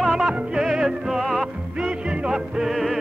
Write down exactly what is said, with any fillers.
Ma fiesta vicino a te.